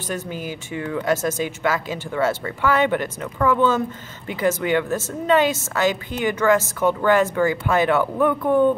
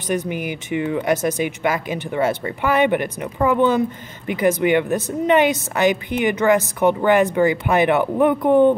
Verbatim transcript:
forces me to S S H back into the Raspberry Pi, but it's no problem because we have this nice I P address called raspberry pi dot local.